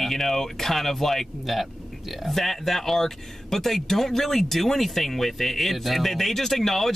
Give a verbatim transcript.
you know, kind of like that. Yeah. That that arc, but they don't really do anything with it. It's, they, they just acknowledge